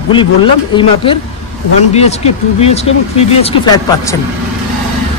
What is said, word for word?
গুলি বললাম এই মাপের ওয়ান বিএইচকে টু বিএইচকে এবং থ্রি বিএইচকে ফ্ল্যাট পাচ্ছেন।